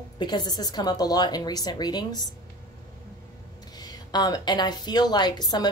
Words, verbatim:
because this has come up a lot in recent readings. Um, and I feel like some of